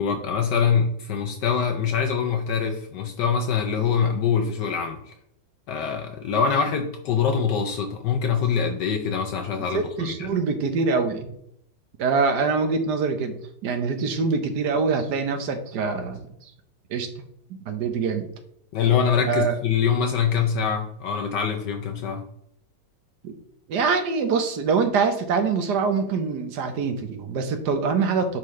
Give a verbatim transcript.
وابقى مثلا في مستوى، مش عايز اقول محترف، مستوى مثلا اللي هو مقبول في سوق العمل. آه لو انا واحد قدراته متوسطة، ممكن اخد لي قد ايه كده مثلا عشان اتعلم ست شهور اوتوكاد؟ بالكتير قوي. ده انا وجهة نظري كده، يعني ست شهور بالكتير قوي هتلاقي نفسك آه، قشطه، عديت جامد. اللي هو انا مركز في آه، اليوم مثلا كام ساعة، او انا بتعلم في اليوم كام ساعة؟ يعني بص، لو انت عايز تتعلم بسرعه أوي ممكن ساعتين في اليوم، بس التو... اهم حاجه